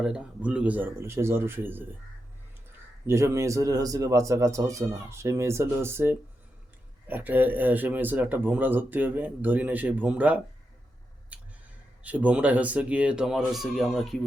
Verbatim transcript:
পারে না, ভুল্লুকে জ্বর বলে, সে জ্বরও সেরে যাবে। যেসব মেয়ে ছেলের হচ্ছে বাচ্চা কাচ্চা হচ্ছে না, সেই মেয়ে ছেলে হচ্ছে একটা সে মেয়ে ছেলে একটা ভোমরা ধরতে হবে, ধরি নেই সেই ভোমরা, সে ভোমরাই হচ্ছে গিয়ে তোমার হচ্ছে গিয়ে আমরা কী